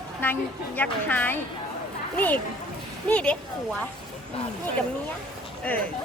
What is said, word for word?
นางยักษ์ท้ายนี่นี่เด็กหัวนี่กับเมียเออ